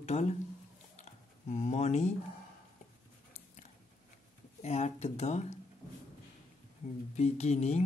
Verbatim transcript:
total money at the beginning